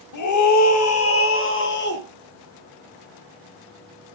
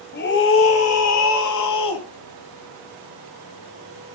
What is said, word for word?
(no speech)